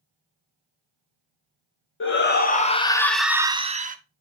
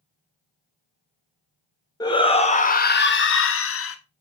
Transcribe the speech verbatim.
(no speech)